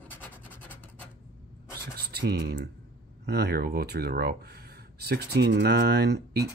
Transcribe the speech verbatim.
sixteen. Well, here, we'll go through the row. sixteen, nine, eighteen.